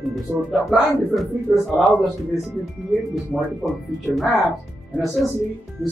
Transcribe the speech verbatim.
So applying different filters allows us to basically create these multiple feature maps, and essentially this